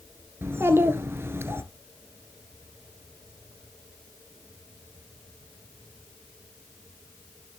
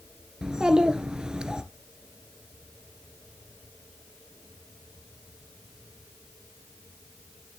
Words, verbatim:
Aduh.